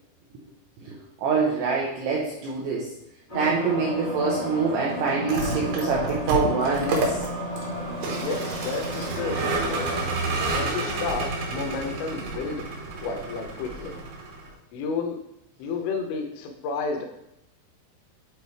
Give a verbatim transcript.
All right, let's do this. Time to make the first move and finally stick to something for once. Yes, that's the idea. When you start, momentum build quite like quickly. You'll you will be surprised